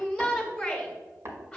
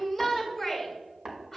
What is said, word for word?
I'm not afraid.